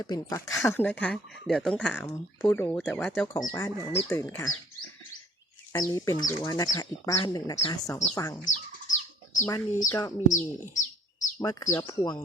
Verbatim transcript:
เป็นฟักข้าวนะคะเดี๋ยวต้องถามผู้รู้แต่ว่าเจ้าของบ้านยังไม่ตื่นค่ะอันนี้เป็นรั้วนะคะอีกบ้านหนึ่งนะคะสองฝั่งบ้านนี้ก็มีมะเขือพวง